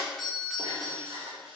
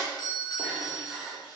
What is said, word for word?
(no speech)